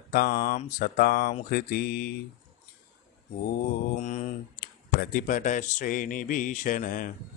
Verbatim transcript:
तां सतां हृति। ॐ प्रतिपटश्रेणिभीषण